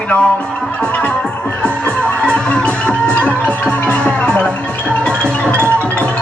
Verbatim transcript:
พี่น้อง